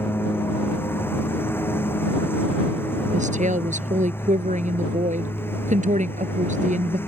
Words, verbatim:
His tail was wholly quivering in the void, contorting upwards the end of